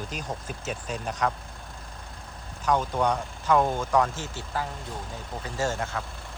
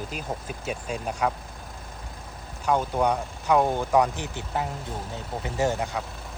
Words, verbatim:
อยู่ที่หกสิบเจ็ดเซนนะครับเท่าตัวเท่าตอนที่ติดตั้งอยู่ในโปรเฟนเดอร์นะครับ